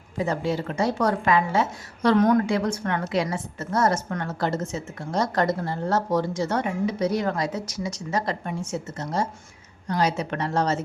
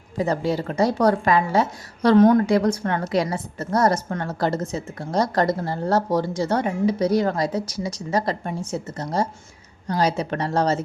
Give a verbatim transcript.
இது அப்படியே இருக்கட்டும். இப்போ ஒரு பேனில் ஒரு மூணு டேபிள் ஸ்பூன் அளவுக்கு எண்ணெய் சேர்த்துங்க. அரை ஸ்பூன் அளவுக்கு கடுகு சேர்த்துக்கோங்க. கடுகு நல்லா பொரிஞ்சதும் ரெண்டு பெரிய வெங்காயத்தை சின்ன சின்னதாக கட் பண்ணி சேர்த்துக்கோங்க. வெங்காயத்தை இப்போ நல்லா வதக்கி